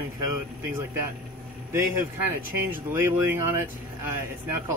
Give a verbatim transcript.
coat and things like that. They have kind of changed the labeling on it. Uh, it's now called